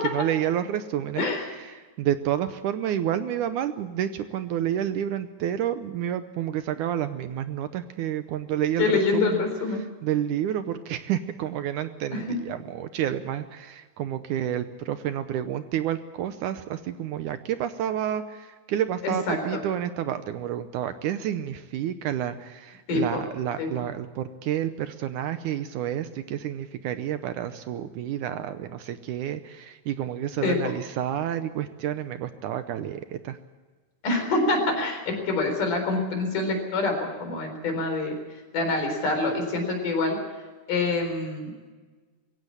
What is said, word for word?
que no leía los resúmenes, de todas formas igual me iba mal. De hecho, cuando leía el libro entero, me iba como que sacaba las mismas notas que cuando leía el leyendo el resumen resumen. del libro, porque como que no entendía mucho y además como que el profe no pregunta igual cosas, así como ya, ¿qué pasaba? ¿Qué le pasaba a Exacto. Pepito en esta parte? Como preguntaba, ¿qué significa la, la, Tipo, la, sí. la, por qué el personaje hizo esto y qué significaría para su vida de no sé qué? Y como que eso de Tipo. analizar y cuestiones me costaba caleta. Es que por eso la comprensión lectora, pues como el tema de, de analizarlo. Y siento que igual, em,